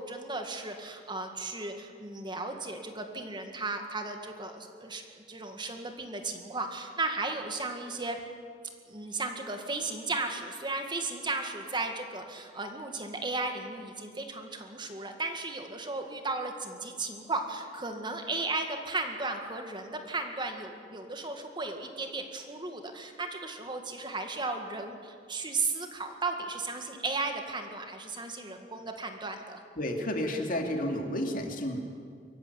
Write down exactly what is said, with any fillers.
真的是呃去嗯了解这个病人他他的这个这种生的病的情况。那还有像一些。嗯，像这个飞行驾驶，虽然飞行驾驶在这个呃目前的 A I 领域已经非常成熟了，但是有的时候遇到了紧急情况，可能 A I 的判断和人的判断有有的时候是会有一点点出入的。那这个时候其实还是要人去思考，到底是相信 A I 的判断，还是相信人工的判断的。对，特别是在这种有危险性